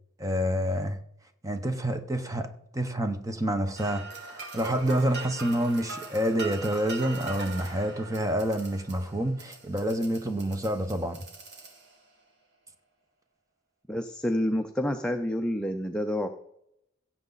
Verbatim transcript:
آآ يعني تفه تفه تفهم تسمع نفسها. لو حد مثلًا حس إن هو مش قادر يتوازن أو إن حياته فيها ألم مش مفهوم، يبقى لازم يطلب المساعدة طبعًا. بس المجتمع ساعات بيقول إن ده ضعف.